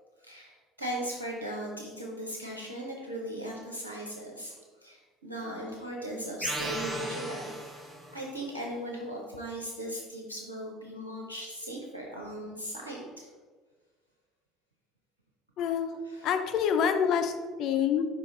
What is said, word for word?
Thanks for the detailed discussion. It really emphasizes the importance of staying vigilant. I think anyone who applies these tips will be much safer on site. Well, actually, one last thing